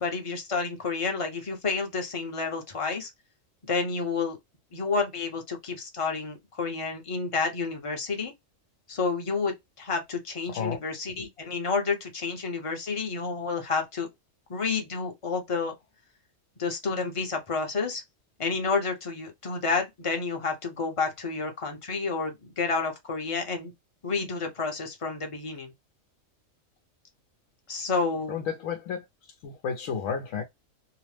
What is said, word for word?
But if you're studying Korean, like if you fail the same level twice, then you will you won't be able to keep studying Korean in that university. So you would have to change Oh, university, and in order to change university, you will have to redo all the the student visa process. And in order to you do that, then you have to go back to your country or get out of Korea and redo the process from the beginning. oh, So that what that's quite so hard, right?